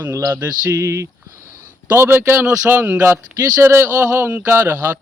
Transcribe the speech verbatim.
বাংলাদেশি, তবে কেন সংঘাত, কিসের অহংকার হাত